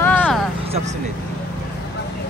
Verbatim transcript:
아. 잡스네.